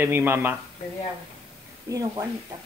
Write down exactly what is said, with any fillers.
de mi mamá. Bebe agua. Y no, Juanita.